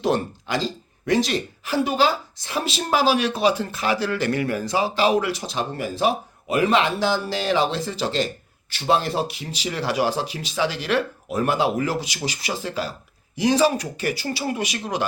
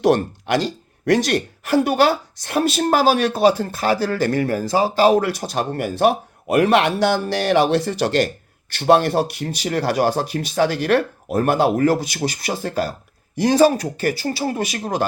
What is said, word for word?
돈, 아니 왠지 한도가 삼십만 원일 것 같은 카드를 내밀면서 까오를 쳐 잡으면서 얼마 안 나왔네 라고 했을 적에 주방에서 김치를 가져와서 김치 싸대기를 얼마나 올려붙이고 싶으셨을까요? 인성 좋게 충청도식으로